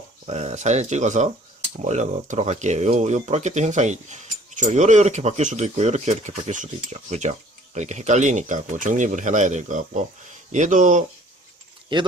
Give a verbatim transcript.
예, 사진을 찍어서 올려 놓도록 할게요. 요, 요 브라켓 형상이 요래 요렇게 바뀔 수도 있고 요렇게 요렇게 바뀔 수도 있죠. 그죠? 그러니까 헷갈리니까 그 정립을 해놔야 될 것 같고, 얘도